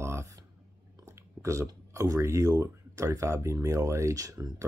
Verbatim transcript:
life because of over a yield, thirty-five being middle age and